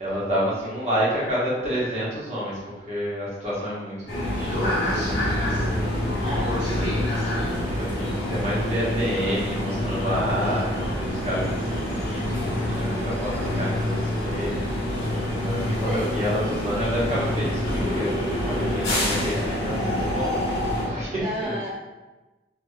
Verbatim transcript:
Elas davam assim um like a cada trezentos homens, porque a situação é muito triste. Tem mais D M mostrando a arma, os caras seguindo pra foto dos caras. Quando eu vi elas usando, ela ficava feliz comigo.